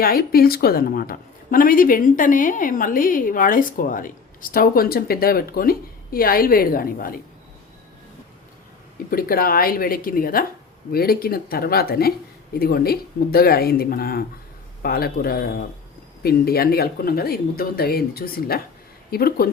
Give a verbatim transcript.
Oil పీల్చుకోదన్నమాట. మనం ఇది వెంటనే మళ్ళీ వాడేసుకోవాలి. స్టవ్ కొంచెం పెద్దగా పెట్టుకొని ఈ ఆయిల్ వేడి కానివ్వాలి. ఇప్పుడు ఇక్కడ ఆయిల్ వేడెక్కింది కదా, వేడెక్కిన తర్వాతనే ఇదిగోండి ముద్దగా అయింది మన పాలకూర పిండి అన్నీ కలుపుకున్నాం కదా, ఇది ముద్ద ముద్దగా అయింది చూసిందా. ఇప్పుడు కొంచెం